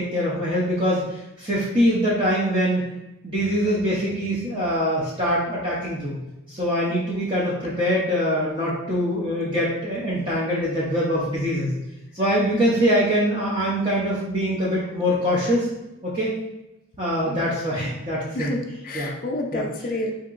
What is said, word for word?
take care of my health, because fifty is the time when diseases basically uh, start attacking you. So I need to be kind of prepared uh, not to uh, get entangled in that web of diseases. So I, you can say I can I- I'm kind of being a bit more cautious. Okay, uh, that's why. That's it. Yeah, Oh, yeah. that's rare.